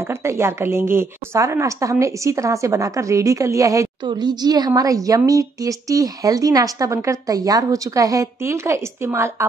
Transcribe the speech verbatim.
कर तैयार कर लेंगे। तो सारा नाश्ता हमने इसी तरह से बनाकर रेडी कर लिया है। तो लीजिए हमारा यम्मी टेस्टी हेल्दी नाश्ता बनकर तैयार हो चुका है। तेल का इस्तेमाल आप